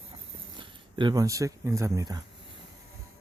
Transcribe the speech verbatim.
일 번씩 인사입니다.